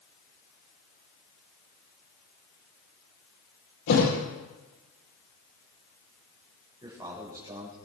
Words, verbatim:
Your father was John